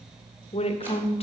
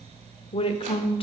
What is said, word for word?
Would it come